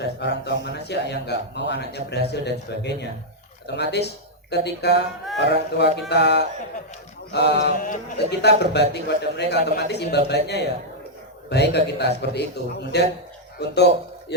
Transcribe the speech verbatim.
orang tua mana sih yang nggak mau anaknya berhasil dan sebagainya. Otomatis ketika orang tua kita uh, kita berbakti kepada mereka, otomatis imbalannya ya baik ke kita seperti itu. Kemudian untuk